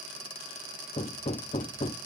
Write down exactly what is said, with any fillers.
(no speech)